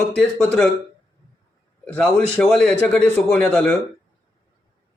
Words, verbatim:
मग तेच पत्रक राहुल शेवाले याच्याकडे सोपवण्यात आलं.